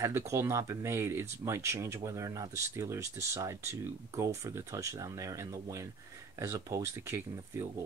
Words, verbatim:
had the call not been made, it might change whether or not the Steelers decide to go for the touchdown there and the win, as opposed to kicking the field goal.